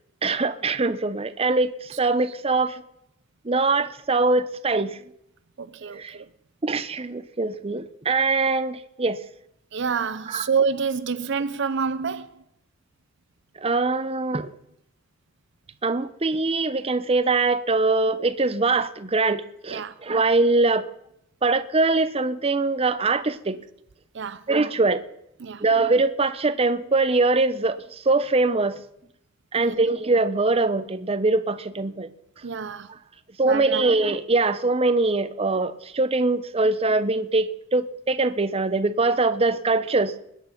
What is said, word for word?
I'm so sorry, and it's a mix of north south styles. Okay, okay. Excuse me. And yes, Yeah, so it is different from Ampe? um, Ampi, we can say that uh, it is vast, grand, Yeah, while uh, Padakal is something uh, artistic, yeah, spiritual. yeah. The Virupaksha temple here is uh, so famous, and Yeah, think you have heard about it, the Virupaksha temple. yeah, So but many, yeah, so many uh, shootings also have been take, took, taken place out there because of the sculptures.